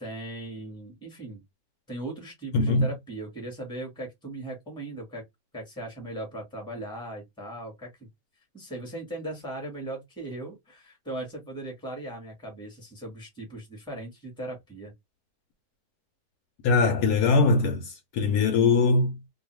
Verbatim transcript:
tem, enfim, tem outros tipos de Uhum. terapia. Eu queria saber o que é que tu me recomenda, o que é, o que é que você acha melhor para trabalhar e tal, o que é que... Não sei, você entende dessa área melhor do que eu, então acho que você poderia clarear minha cabeça assim, sobre os tipos diferentes de terapia. Ah, que legal, Matheus. Primeiro.